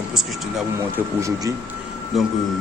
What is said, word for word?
Tout ce que je tenais à vous montrer pour aujourd'hui. Donc, euh,